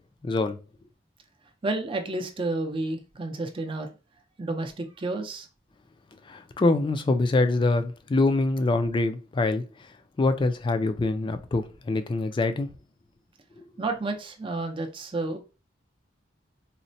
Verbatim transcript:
zone. Well, at least uh, we consist in our domestic chores. True. So besides the looming laundry pile, what else have you been up to? Anything exciting? Not much. Uh, that's uh,